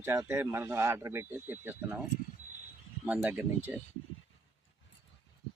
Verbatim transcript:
చేస్తే మనం ఆర్డర్ పెట్టి తెప్పిస్తున్నాం మన దగ్గర నుంచే.